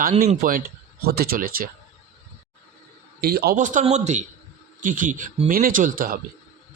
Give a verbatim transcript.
Turning point হতে চলেছে। এই অবস্থার মধ্যেই কী কী মেনে চলতে হবে